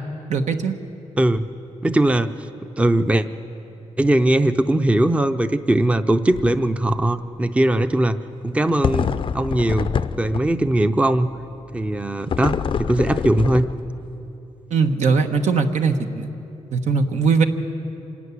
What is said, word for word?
được cái chứ. Ừ, nói chung là ừ nãy nãy giờ nghe thì tôi cũng hiểu hơn về cái chuyện mà tổ chức lễ mừng thọ này kia rồi. Nói chung là cũng cảm ơn ông nhiều về mấy cái kinh nghiệm của ông. Thì à, đó thì tôi sẽ áp dụng thôi. Ừ, được ấy, nói chung là cái này thì nói chung là cũng vui vẻ.